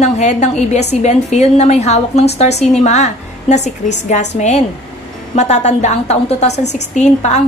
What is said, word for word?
ng head ng A B S C B N Film na may hawak ng Star Cinema na si Chris Gasmen. Matatanda ang taong two thousand sixteen pa ang